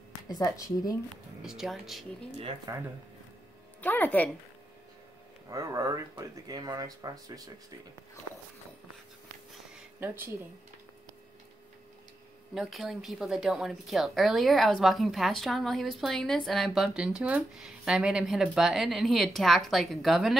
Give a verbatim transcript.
Is that cheating? Is John cheating? Yeah, kind of. Jonathan! Well, I already played the game on Xbox three sixty. No cheating. No killing people that don't want to be killed. Earlier, I was walking past John while he was playing this, and I bumped into him, and I made him hit a button, and he attacked like a governor.